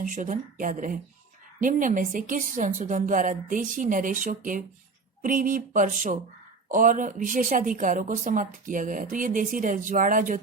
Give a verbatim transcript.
संशोधन याद रहे। निम्न में से किस संशोधन द्वारा देशी नरेशों के प्रीवी पर्शों और विशेषाधिकारों को समाप्त किया गया? तो ये देशी रजवाड़ा जो